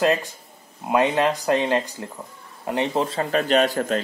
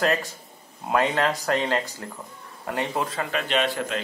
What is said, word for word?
x minus sine x लिखो और ये परसेंटेज जा है